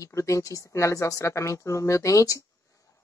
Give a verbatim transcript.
ir para o dentista finalizar os tratamentos no meu dente.